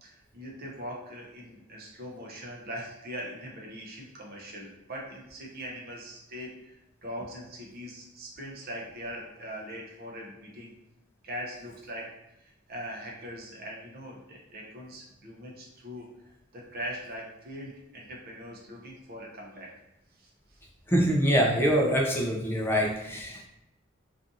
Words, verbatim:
You they walk uh, in a slow motion like they are in a meditation commercial. But in city animals, state dogs in cities sprints like they are uh, late for a meeting. Cats looks like uh, hackers, and you know raccoons rummage through the trash like failed entrepreneurs looking for a comeback. Yeah, you're absolutely right.